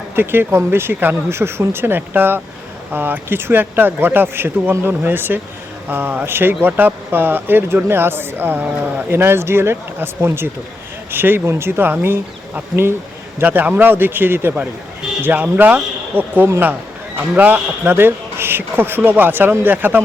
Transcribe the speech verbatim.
থেকে কম বেশি কানঘুষো শুনছেন একটা কিছু একটা গটাপ সেতুবন্ধন হয়েছে। সেই গটাপ এর জন্যে আজ এনআইএসডিএলএড আজ বঞ্চিত। সেই বঞ্চিত আমি আপনি যাতে আমরাও দেখিয়ে দিতে পারি যে আমরা ও কম না, আমরা আপনাদের শিক্ষক সুলভ আচরণ দেখাতাম।